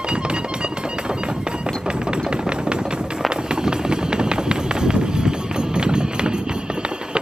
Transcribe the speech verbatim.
(no speech)